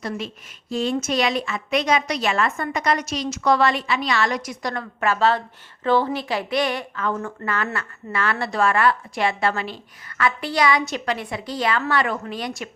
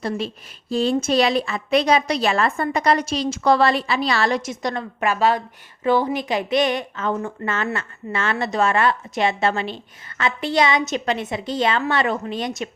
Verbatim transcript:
తుంది. ఏం చేయాలి, అత్తయ్య గారితో ఎలా సంతకాలు చేయించుకోవాలి అని ఆలోచిస్తున్న ప్రభా రోహిణికైతే అవును నాన్న నాన్న ద్వారా చేద్దామని అత్తయ్య అని చెప్పనేసరికి ఏమ్మా రోహిణి అని చెప్పి